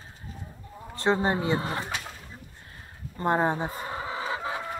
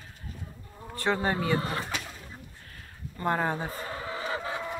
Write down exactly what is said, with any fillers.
черномедных маранов.